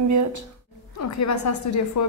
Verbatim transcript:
wird. Okay, was hast du dir vorgestellt?